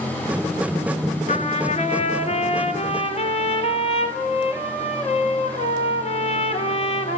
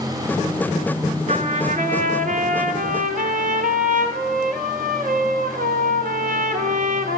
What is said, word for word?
(no speech)